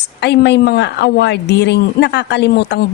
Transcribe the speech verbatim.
ay may mga awardee ring nakakalimutang